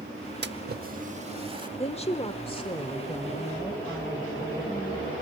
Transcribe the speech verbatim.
Then she walked slowly down the narrow aisle.